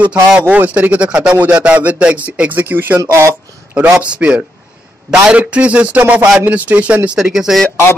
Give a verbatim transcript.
जो था वो इस तरीके से खत्म हो जाता है with the execution of Robespierre. Directory system of administration इस तरीके से अब